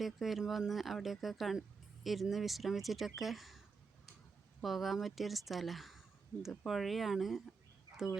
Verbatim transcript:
കുട്ടിയൊക്കെ വരുമ്പോൾ ഒന്ന് അവിടെയൊക്കെ കൺ ഇരുന്ന് വിശ്രമിച്ചിട്ടൊക്കെ പോകാൻ പറ്റിയൊരു സ്ഥലമാണ്. ഇത് പുഴയാണ്. ദൂരെ